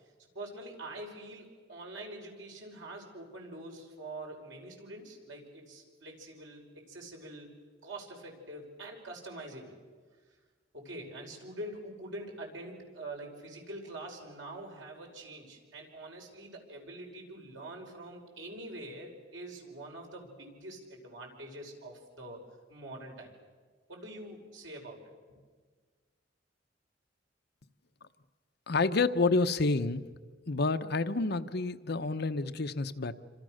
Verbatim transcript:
So personally, I feel online education has opened doors for many students. Like it's flexible, accessible, cost effective, and customizable. Okay, and student who couldn't attend uh, like physical class now have a change. And honestly, the ability to learn from anywhere is one of the biggest advantages of the modern time. What do you say about it? I get what you're saying, but I don't agree the online education is bad.